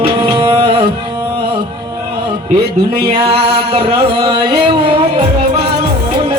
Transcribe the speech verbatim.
એ દુનિયા કરો એવું કરવાનું